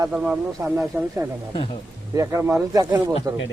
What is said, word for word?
అతను మాత్రం సన్యాసానికి సెంటర్ మాత్రం ఎక్కడ మారితే అక్కడే పోతారు.